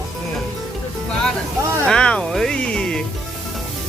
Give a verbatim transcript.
อ้าวเฮ้ย